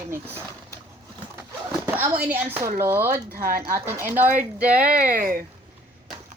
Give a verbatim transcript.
Next. So, amo ini ang sulod han atong in order.